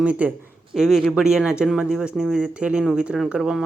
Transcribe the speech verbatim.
નિમિત્તે એવી રીબડિયાના જન્મદિવસ નિમિત્તે થેલીનું વિતરણ કરવામાં